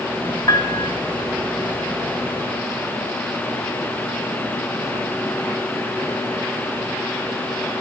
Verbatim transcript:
(no speech)